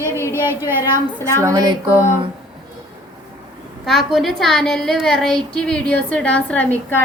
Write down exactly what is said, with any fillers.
Video ആയിട്ട് വരാം. അസ്സലാമു അലൈക്കും. കാക്കുവിന്റെ ചാനലില് വെറൈറ്റി വീഡിയോസ് ഇടാൻ ശ്രമിക്കാം.